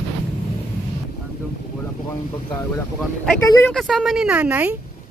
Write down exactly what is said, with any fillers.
Nandun po, wala po kami pagkain, wala po kami. Ay, kayo yung kasama ni nanay?